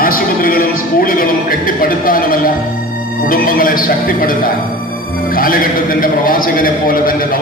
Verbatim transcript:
ആശുപത്രികളും സ്കൂളുകളും കെട്ടിപ്പടുത്താനുമല്ല, കുടുംബങ്ങളെ ശക്തിപ്പെടുത്താൻ കാലഘട്ടത്തിന്റെ പ്രവാചകനെ പോലെ തന്റെ